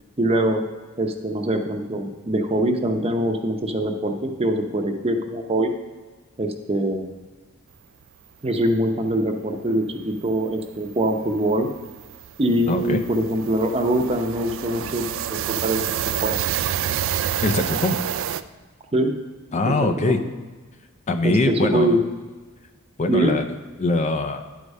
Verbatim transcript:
Y luego, este, no sé, por ejemplo, de hobbies, a mí también me gusta mucho hacer deporte, digo, se puede incluir como hobby. Este, yo soy muy fan del deporte, de chiquito este, jugaba fútbol y, Ok. por ejemplo, algo que también me gusta mucho es tocar el saxofón. El saxofón. Sí, el Ah, ok. saxofón. A mí, Este, bueno, soy, bueno, dime, la, la,